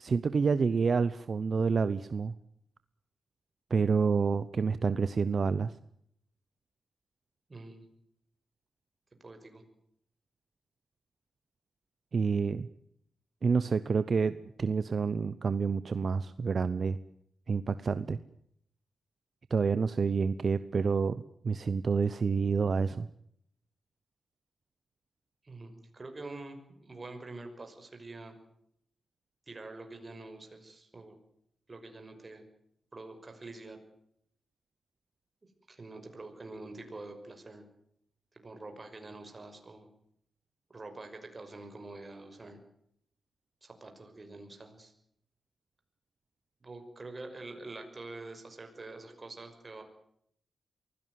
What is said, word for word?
Siento que ya llegué al fondo del abismo, pero que me están creciendo alas. Mm, qué poético. Y, y no sé, creo que tiene que ser un cambio mucho más grande e impactante. Y todavía no sé bien qué, pero me siento decidido a eso. Mm, creo que un buen primer paso sería tirar lo que ya no uses o lo que ya no te produzca felicidad, que no te produzca ningún tipo de placer, tipo ropa que ya no usas o ropa que te causen incomodidad de usar, zapatos que ya no usas. Tipo, creo que el, el acto de deshacerte de esas cosas te va